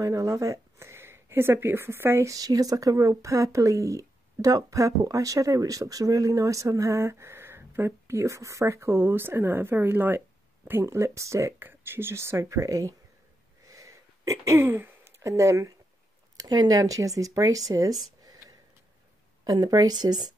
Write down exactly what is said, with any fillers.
I love it. Here's her beautiful face. She has like a real purpley, dark purple eyeshadow, which looks really nice on her. Very beautiful freckles and a very light pink lipstick. She's just so pretty. And then going down, she has these braces. And the braces